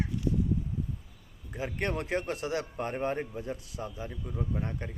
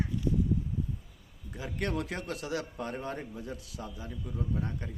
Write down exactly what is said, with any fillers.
घर के मुखिया को सदैव पारिवारिक बजट सावधानीपूर्वक बनाकर